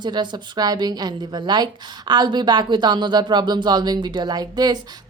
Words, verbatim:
consider subscribing and leave a like. I'll be back with another problem solving video like this.